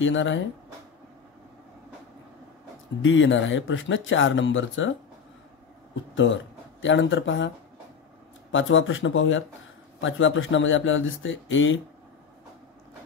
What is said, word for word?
येणार आहे, डी येणार आहे प्रश्न चार नंबरचं उत्तर. त्यानंतर पहा पाचवा प्रश्न पाहूयात. पाचव्या प्रश्नामध्ये आपल्याला दिसते ए